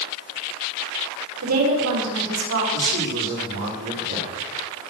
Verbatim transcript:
The daily continent is false. The sea was of one with the devil.